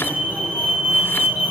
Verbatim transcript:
(no speech)